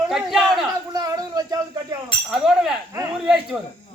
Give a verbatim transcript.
கட்டி ஆகணும். ஆடவுல வச்சாலும் கட்டி ஆகணும். அதோட நூறு வேஸ்ட் வரும்.